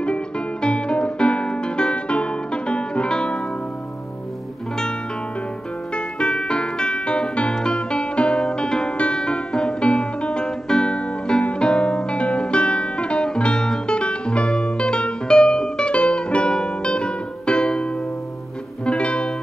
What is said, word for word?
(no speech)